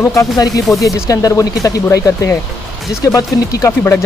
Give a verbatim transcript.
वो काफ़ी सारी क्लिप होती है जिसके अंदर वो निकिता की बुराई करते हैं, जिसके बाद फिर निक्की काफ़ी भड़क